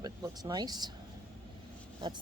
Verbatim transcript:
It looks nice. That's